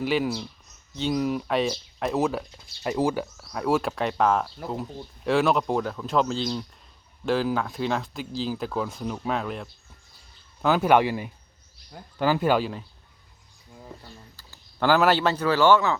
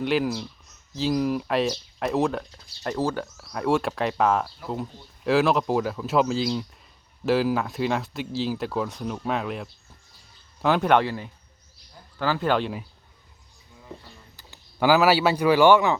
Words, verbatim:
เล่นยิงไอไออูดอะไออูดอะไออูดกับไก่ป่าผมเออนกกระปูดอะผมชอบมายิงเดินหนักถือหนังสติ๊กยิงแต่ก่อนสนุกมากเลยครับตอนนั้นพี่เหลาอยู่ไหนตอนนั้นพี่เหลาอยู่ไหนตอนนั้นมานั่งอยู่บ้านช่วยล็อกเนาะ